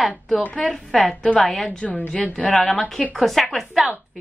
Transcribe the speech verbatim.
Perfetto, perfetto, vai, aggiungi, aggiungi. Raga, ma che cos'è quest'outfit?